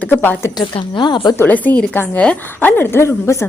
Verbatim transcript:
பார்த்துட்டு இருக்காங்க. அப்போ துளசி இருக்காங்க அந்த இடத்துல. ரொம்ப